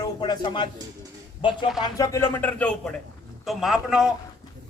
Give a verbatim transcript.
જવું પડે, સમાજ બસો પાંચસો કિલોમીટર જવું પડે, તો માપનો